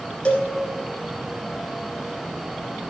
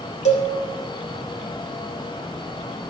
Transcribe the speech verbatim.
(no speech)